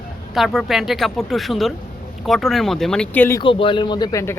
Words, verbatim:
তারপর প্যান্টের কাপড়টাও সুন্দর, কটনের মধ্যে, মানে কেলিকো বয়েলের মধ্যে প্যান্টের